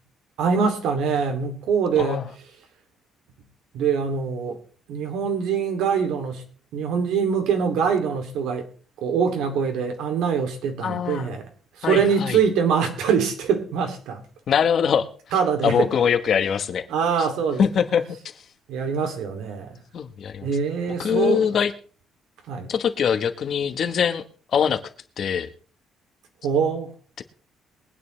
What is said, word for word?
ありましたね。向こうで、あで、あの、日本人ガイドのし、日本人向けのガイドの人がこう大きな声で案内をしてたのあ、で、ああ、はそれにいはい。ついて回ったりしてました。なるほど。ただあ、僕で。もよくやりますね。ああ、そうです。やりますよね。そう、やります。ええ、そう、僕が行っはい。た時は逆に全然合わなくて、ほ